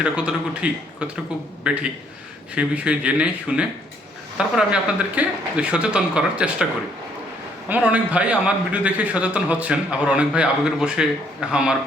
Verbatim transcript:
সেটা কতটুকু ঠিক কতটুকু বেঠিক সেই বিষয়ে জেনে শুনে তারপর আমি আপনাদেরকে সচেতন করার চেষ্টা করি। আমার অনেক ভাই আমার ভিডিও দেখে সচেতন হচ্ছেন, আবার অনেক ভাই আবেগের বসে আমার